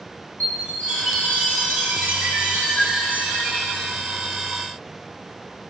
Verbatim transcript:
(no speech)